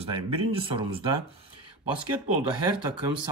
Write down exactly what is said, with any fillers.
Birinci sorumuzda basketbolda her takım